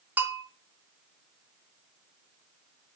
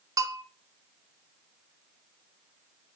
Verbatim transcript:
(no speech)